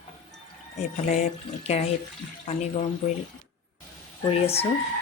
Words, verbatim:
এইফালে কেৰাহীত পানী গৰম কৰি কৰি আছোঁ।